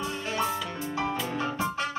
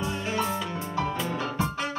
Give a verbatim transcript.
(no speech)